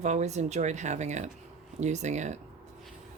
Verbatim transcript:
I've always enjoyed having it, using it.